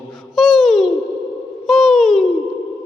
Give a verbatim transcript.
Ooh.